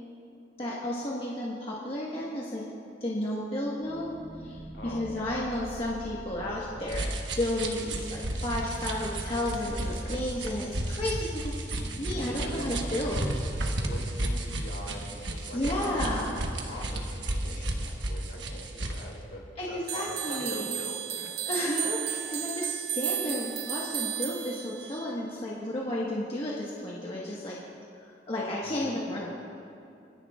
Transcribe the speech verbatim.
that also made them popular again is like the no build mode. Because I know some people out there building these like five star hotels and these games, and it's crazy. Me, I don't know how to build. Yeah. Exactly. Because I just stand there and watch them build this hotel, and it's like, what do I even do at this point? Do I just like, like I can't even run